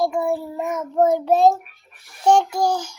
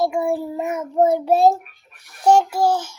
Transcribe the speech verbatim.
বলবেন থেকে